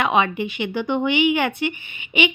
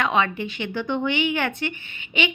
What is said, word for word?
অর্ধেক সেদ্ধ তো হয়েই গেছে। এক